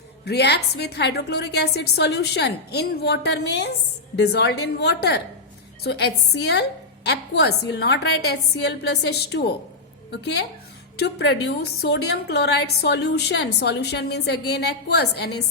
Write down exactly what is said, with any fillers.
reacts with hydrochloric acid solution in water means dissolved in water. So H C l aqueous, you will not write H C l plus H two O. Okay, to produce sodium chloride solution. Solution means again aqueous, N A